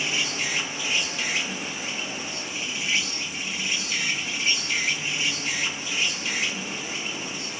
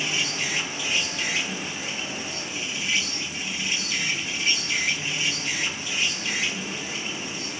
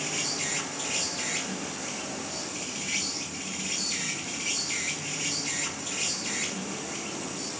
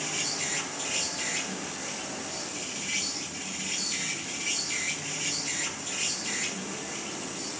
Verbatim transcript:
(no speech)